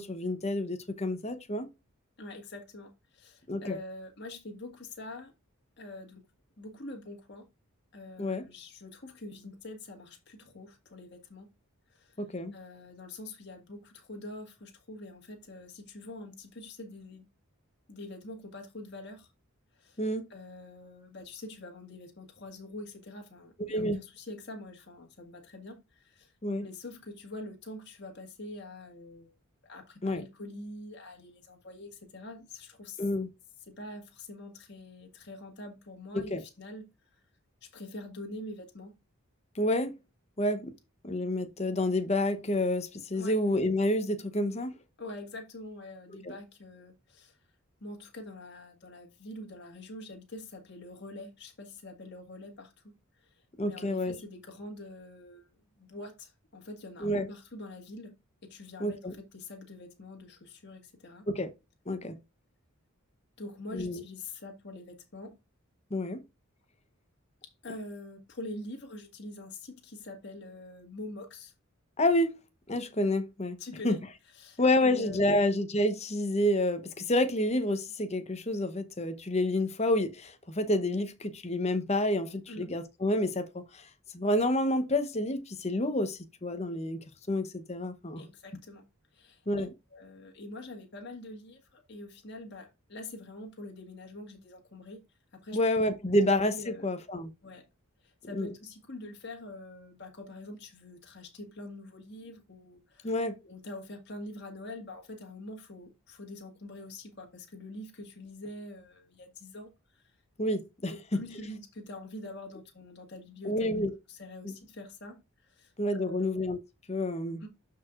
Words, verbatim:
sur Vinted ou des trucs comme ça, tu vois? Ouais, exactement. OK. Heu, moi, je fais beaucoup ça, heu, donc beaucoup Leboncoin. Heu, Ouais. je trouve que Vinted, ça marche plus trop pour les vêtements. OK. Heu, dans le sens où il y a beaucoup trop d'offres, je trouve et en fait, heu, si tu vends un petit peu, tu sais, des des vêtements qui ont pas trop de valeur, Mmh. heu, bah, tu sais, tu vas vendre des vêtements trois euros et cetera. Enfin, il Oui, y a aucun oui. souci avec ça, moi, enfin, ça me va très bien. Mais Oui. sauf que tu vois, le temps que tu vas passer à, heu, à préparer le Ouais. colis, à aller les envoyer et cetera, je trouve c Mmh. c'est pas forcément très très rentable pour moi et au OK. final, je préfère donner mes vêtements. Ouais, ouais, les mettre dans des bacs, heu, spécialisés Ouais. ou Emmaüs, des trucs comme ça? Ouais, exactement, ouais, heu, des OK. bacs, heu, moi, en tout cas, dans la dans la ville ou dans la région où j'habitais, ça s'appelait Le Relais. Je sais pas si ça s'appelle Le Relais partout, mais OK, en effet, ouais, c'est j des grandes, heu, boîtes. En fait, il y en a un peu Ouais. partout dans la ville et tu viens mettre, en OK. fait, tes sacs de vêtements, de chaussures et cetera. OK, OK. Donc moi, Mmh. j'utilise ça pour les vêtements. Ouais. Heu, pour les livres, j'utilise un site qui s'appelle, heu, Momox. Ah oui! Ah, je connais, ouais. Tu connais? Ouais, ouais, Et j'ai heu déjà j'ai déjà utilisé, heu, parce que c'est vrai que les livres aussi, c'est quelque chose, en fait, heu, tu les lis une fois, oui, parfois tu as des livres que tu lis même pas et en fait, tu les Mmh. gardes quand même et ça prend ça prend énormément de place les livres, puis c'est lourd aussi, tu vois, dans les cartons et cetera, enfin Exactement et ouais. heu et moi, j'avais pas mal de livres et au final, bah, là, c'est vraiment pour le déménagement que j'ai désencombré. Après, je Ouais, trouve que ouais, pour te c'est aussi, débarrasser, heu quoi, enfin ouais, ça peut mmh. être aussi cool de le faire, heu, bah, quand, par exemple, tu veux te racheter plein de nouveaux livres ou Ouais. on t'a offert plein de livres à Noël, bah, en fait, à un moment, faut faut désencombrer aussi, quoi. Parce que le livre que tu lisais, heu, il y a dix ans, Oui. c'est plus celui que tu as envie d'avoir dans ton dans ta Oui, bibliothèque, donc oui. je te conseillerais Mmh. aussi de faire ça. Ouais, de renouveler un petit peu, hem Mmh.